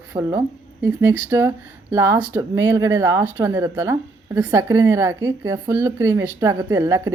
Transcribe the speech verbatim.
Full. ಈಗ next last ಮೇಲ್ಗಡೆ last ಒಂದಿರುತ್ತಲ್ಲ ಅದಕ್ಕೆ ಸಕ್ಕರೆ ನೀರು ಹಾಕಿ ಫುಲ್ ಕ್ರೀಮ್ ಎಷ್ಟಾಗುತ್ತೆ ಎಲ್ಲ ಕ್ರೀಮ್